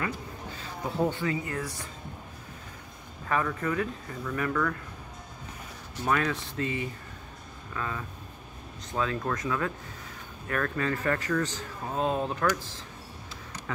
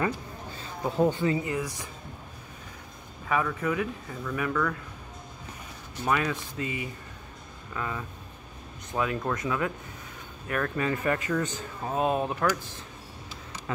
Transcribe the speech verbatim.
The whole thing is powder coated, and remember, minus the uh, sliding portion of it, Eric manufactures all the parts.